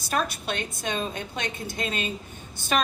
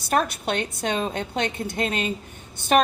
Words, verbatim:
starch plate, so a plate containing starch